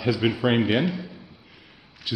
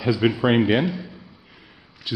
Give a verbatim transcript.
has been framed in.